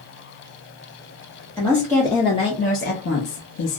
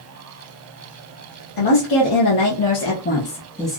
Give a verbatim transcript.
I must get in a night nurse at once, he said.